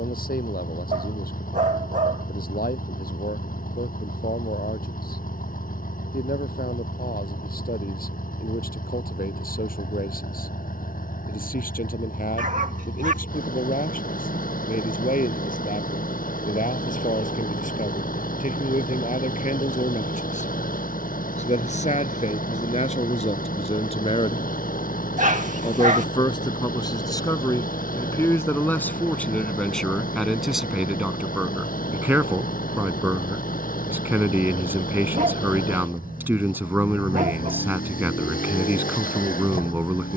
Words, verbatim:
On the same level as his English companion, but his life and his work had both been far more arduous. He had never found a pause in his studies in which to cultivate the social graces. The deceased gentleman had, with inexplicable rashness, made his way into this labyrinth, without, as far as can be discovered, taking with him either candles or matches, so that his sad fate was the natural result of his own temerity. Although the first to publish his discovery, it appears that a less fortunate adventurer had anticipated Doctor Berger. "Be careful," cried Berger, as Kennedy in his impatience hurried down. The students of Roman remains sat together in Kennedy's comfortable room overlooking